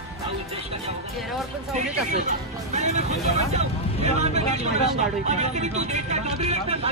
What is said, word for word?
चेहऱ्यावर पण सावलीच असेल.